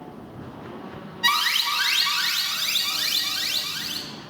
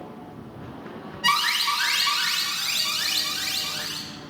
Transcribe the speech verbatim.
(no speech)